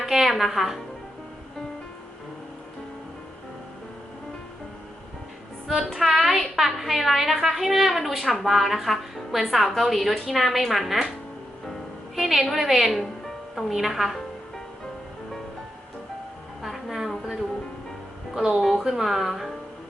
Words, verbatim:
แก้มนะคะสุดท้ายปัดไฮไลท์นะคะให้หน้ามันดูฉ่ำวาวนะคะเหมือนสาวเกาหลีโดยที่หน้าไม่มันนะให้เน้นบริเวณตรงนี้นะคะปัดหน้ามันก็จะดูโกลว์ขึ้นมา